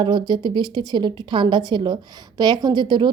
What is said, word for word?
রোদ যেহেতু বৃষ্টি ছিল একটু ঠান্ডা ছিল, তো এখন যেহেতু রোদ